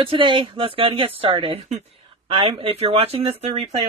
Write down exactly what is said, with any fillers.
So today, let's go ahead and get started. I'm, if you're watching this the replay